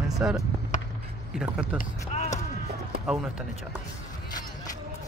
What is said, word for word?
Comenzar y las cartas aún no están echadas.